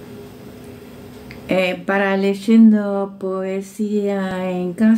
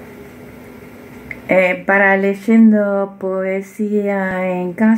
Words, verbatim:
Eh, para leyendo poesía en casa.